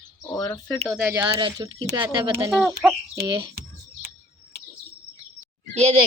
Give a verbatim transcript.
और फिट होता जा रहा है। चुटकी पे आता है, पता नहीं ये ये देख